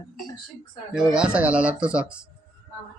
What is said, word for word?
हे बघ असा घालायला लागतो सॉक्स.